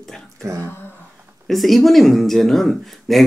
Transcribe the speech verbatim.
있다는 거야. 아. 그래서 이분의 문제는 내가